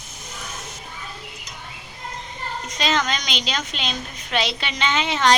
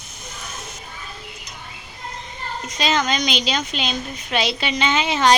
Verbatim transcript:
इसे हमें medium flame पे फ्राई करना है। हाई